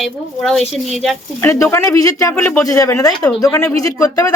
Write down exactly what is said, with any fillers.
ওরাও এসে নিয়ে যাক। মানে দোকানে ভিজিট না করলে বোঝা যাবে না, তাই তো? দোকানে ভিজিট করতে হবে।